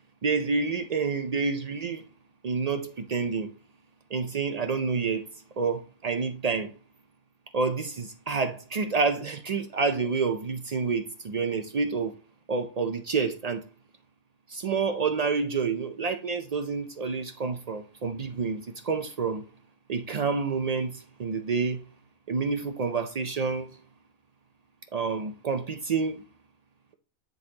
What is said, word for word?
There is relief, um, there is relief in not pretending, in saying I don't know yet, or I need time, or this is hard. Truth has truth has a way of lifting weight. To be honest, weight of of, of the chest, and small ordinary joy. You know, lightness doesn't always come from from big wins. It comes from a calm moment in the day, a meaningful conversation, um, competing